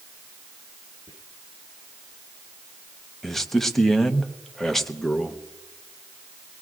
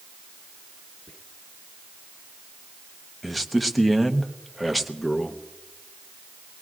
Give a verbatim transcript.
"Is this the end?" asked the girl.